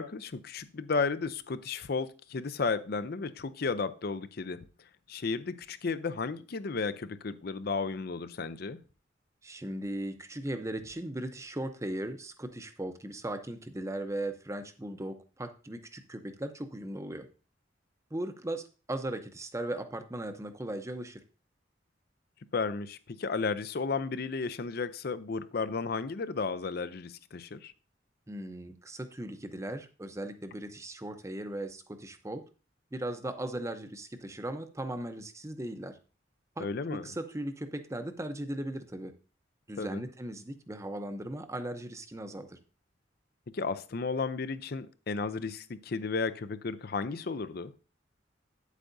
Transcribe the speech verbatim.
Arkadaşım küçük bir dairede Scottish Fold kedi sahiplendi ve çok iyi adapte oldu kedi. Şehirde küçük evde hangi kedi veya köpek ırkları daha uyumlu olur sence? Şimdi küçük evler için British Shorthair, Scottish Fold gibi sakin kediler ve French Bulldog, Pug gibi küçük köpekler çok uyumlu oluyor. Bu ırklar az hareket ister ve apartman hayatına kolayca alışır. Süpermiş. Peki alerjisi olan biriyle yaşanacaksa bu ırklardan hangileri daha az alerji riski taşır? Hmm, kısa tüylü kediler, özellikle British Shorthair ve Scottish Fold, biraz da az alerji riski taşır ama tamamen risksiz değiller. Pug Öyle gibi mi? kısa tüylü köpekler de tercih edilebilir tabii. Tabii. Düzenli temizlik ve havalandırma alerji riskini azaltır. Peki astımı olan biri için en az riskli kedi veya köpek ırkı hangisi olurdu?